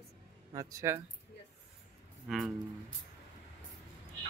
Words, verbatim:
अच्छा। हम्म